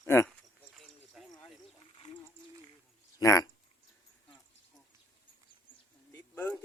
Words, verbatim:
เออนั่น